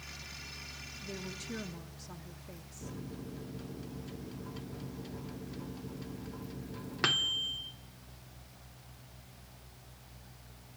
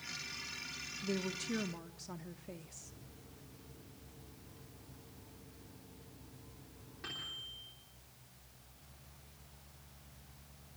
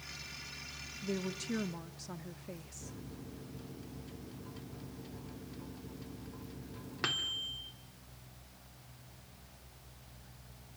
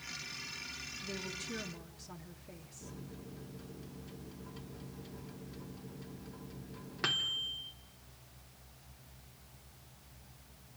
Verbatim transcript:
There were tear marks on her face.